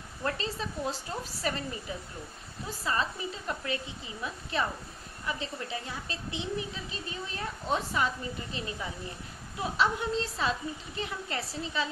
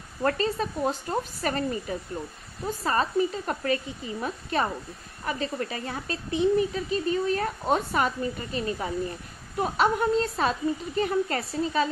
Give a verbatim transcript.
What is the cost of seven metre cloth, तो सात metre कपड़े की कीमत क्या होगी। अब देखो बेटा यहाँ पे तीन मीटर की दी हुई है और सात मीटर की निकालनी है, तो अब हम ये सात मीटर के हम कैसे निकालें।